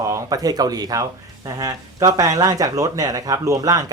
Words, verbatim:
ของประเทศเกาหลีเขานะฮะก็แปลงร่างจากรถเนี่ยนะครับรวมร่าง